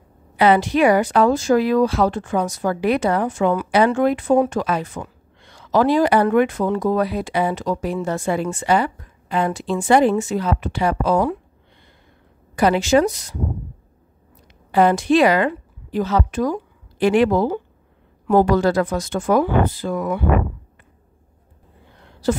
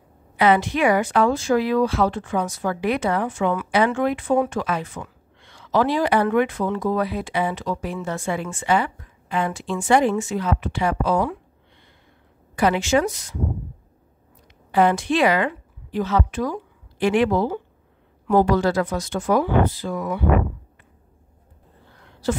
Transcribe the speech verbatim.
And here I will show you how to transfer data from Android phone to iPhone. On your Android phone, go ahead and open the Settings app, and in Settings you have to tap on Connections, and here you have to enable mobile data first of all. So, so